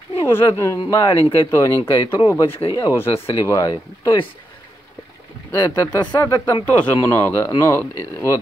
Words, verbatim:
И уже маленькой тоненькой трубочкой я уже сливаю. То есть этот осадок там тоже много, но вот